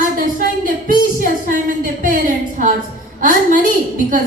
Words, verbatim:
are destroying their precious time and their parents' hearts. Earn money because